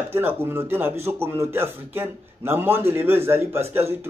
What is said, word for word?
la communauté na biso communauté africaine na monde lelo ezali parce que